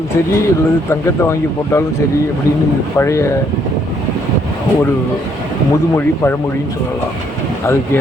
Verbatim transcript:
சரி அல்லது தங்கத்தை வாங்கி போட்டாலும் சரி அப்படின்னு பழைய ஒரு முதுமொழி பழமொழின்னு சொல்லலாம். அதுக்கு